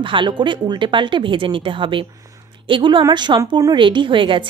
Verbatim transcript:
ভালো করে উল্টে পাল্টে ভেজে নিতে হবে। এগুলো আমার সম্পূর্ণ রেডি হয়ে গেছে।